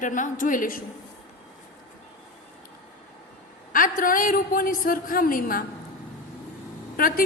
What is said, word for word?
જોઈ લેશું. આ ત્રણેય રૂપોની સરખામણીમાં પ્રતિ